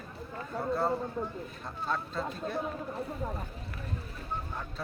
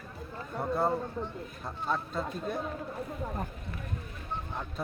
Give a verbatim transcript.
সকাল আটটা থেকে আটটা